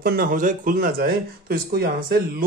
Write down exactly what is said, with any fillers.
open ना हो जाए, खुल ना जाए, तो इसको यहाँ से